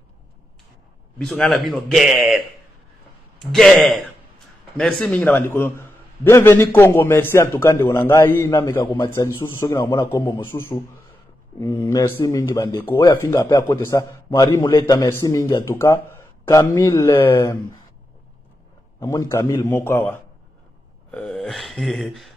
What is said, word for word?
Biso ngala bino guerre. Guerre. Merci mingi bandeko. Bienvenue Congo, merci en tout cas de Wanangai na meka ko matisa lisusu soki na mona kombo mosusu. Merci mingi bandeko. Oya finga ape à côté ça. Mwari muleta merci mingi en tout cas. Camille euh, Amoni Camille Mokawa. Euh